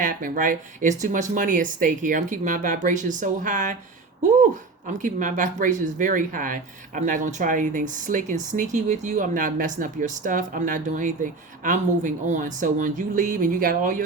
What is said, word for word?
happen, right? It's too much money at stake here. I'm keeping my vibrations so high. Woo! I'm keeping my vibrations very high. I'm not going to try anything slick and sneaky with you. I'm not messing up your stuff. I'm not doing anything. I'm moving on. So when you leave and you got all your